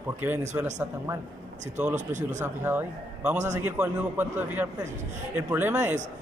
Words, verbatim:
¿Por qué Venezuela está tan mal? Si todos los precios los han fijado ahí. Vamos a seguir con el mismo cuento de fijar precios. El problema es